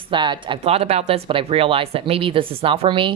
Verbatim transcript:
that I've thought about this, but I've realized that maybe this is not for me.